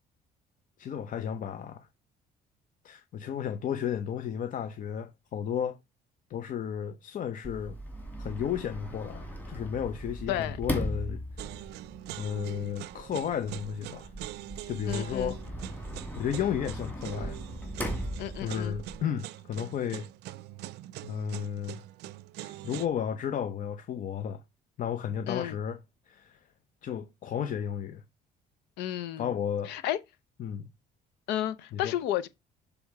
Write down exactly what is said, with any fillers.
其实我还想把，我其实我想多学点东西，因为大学好多都是算是很悠闲的过来，就是没有学习很对，多的呃课外的东西吧。就比如嗯嗯说，我觉得英语也算课外，嗯嗯嗯就是嗯可能会嗯、呃如果我要知道我要出国了，那我肯定当嗯时就狂学英语，把嗯，我哎，嗯嗯，你说。但是我